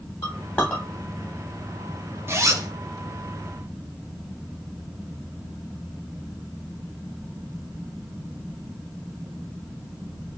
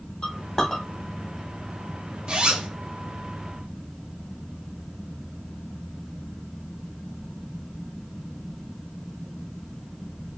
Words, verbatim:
(no speech)